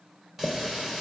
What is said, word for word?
(no speech)